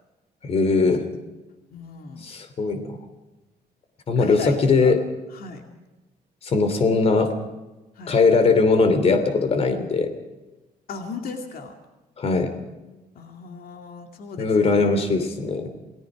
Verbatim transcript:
へえ、うん。すごいな。あんま旅海外先とか、で、はい。その、そんなはい。変えられるものに出会ったことがないんで、あ、本当ですか。はい。ああ、そうですか。羨ましいですね。